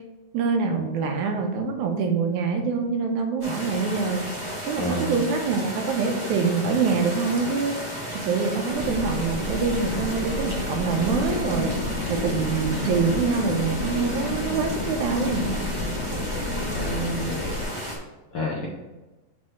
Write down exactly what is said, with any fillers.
nơi nào lạ rồi tao mất đồng tiền mười ngày hết trơn, cho nên tao muốn hỏi mày bây giờ nếu mà có phương pháp là tao có thể tìm ở nhà được không? Thực sự tao không có tinh thần là phải đi một cái cộng đồng mới rồi rồi cùng tìm với nhau rồi nó nó quá sức với tao. À,